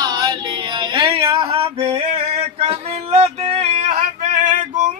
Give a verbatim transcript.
यहाँ बेक मिलते हैं बेगुम